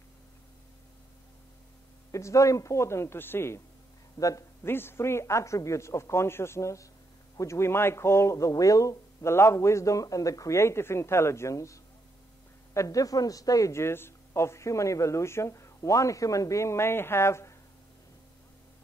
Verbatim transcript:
It's very important to see that these three attributes of consciousness, which we might call the will, the love wisdom, and the creative intelligence, at different stages of human evolution, one human being may have